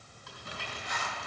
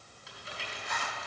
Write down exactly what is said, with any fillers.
(no speech)